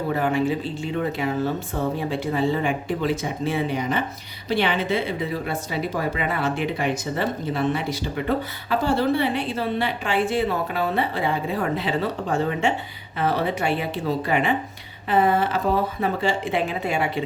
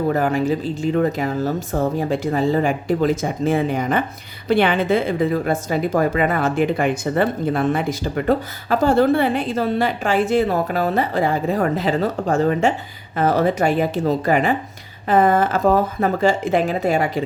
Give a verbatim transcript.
കൂടെ ആണെങ്കിലും ഇഡ്ലിയുടെ കൂടെ ആണെങ്കിലും സെർവ് ചെയ്യാൻ പറ്റിയ നല്ലൊരു അടിപൊളി ചട്നി തന്നെയാണ്. അപ്പോൾ ഞാനിത് ഇവിടെ ഒരു റെസ്റ്റോറൻറ്റിൽ പോയപ്പോഴാണ് ആദ്യമായിട്ട് കഴിച്ചത്. എനിക്ക് നന്നായിട്ട് ഇഷ്ടപ്പെട്ടു. അപ്പോൾ അതുകൊണ്ട് തന്നെ ഇതൊന്ന് ട്രൈ ചെയ്ത് നോക്കണമെന്ന് ഒരാഗ്രഹം ഉണ്ടായിരുന്നു. അപ്പോൾ അതുകൊണ്ട് ഒന്ന് ട്രൈ ആക്കി നോക്കുകയാണ്. അപ്പോൾ നമുക്ക് ഇതെങ്ങനെ തയ്യാറാക്കി